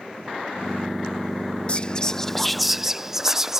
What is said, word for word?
Science, science, science, science.